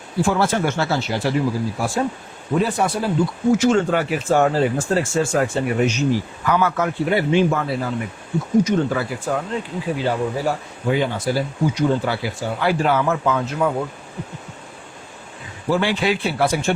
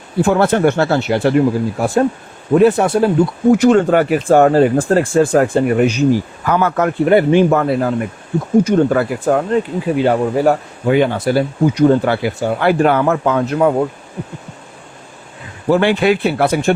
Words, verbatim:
ինֆորմացիան վերջնական չի, հայցադյումը կլինի կասեմ, որ ես ասել եմ դուք պուճուր ընտրակեղծարներ եք, նստել եք Սերժ Սարգսյանի ռեժիմի համակարգի վրա եւ նույն բաներն անում եք, դուք պուճուր ընտրակեղծարներ եք, ինքը վիրավորվել է, Վոյան ասել եմ պուճուր ընտրակեղծար։ Այդ դրա համար պահանջում է որ որ մենք հերք ենք, ասենք